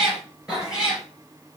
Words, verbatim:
(no speech)